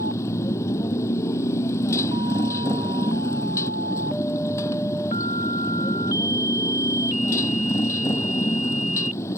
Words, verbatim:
(no speech)